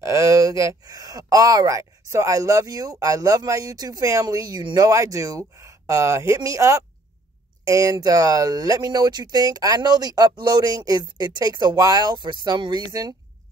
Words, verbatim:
Okay. All right. So I love you. I love my YouTube family. You know I do. Uh, hit me up and uh, let me know what you think. I know the uploading is, it takes a while for some reason.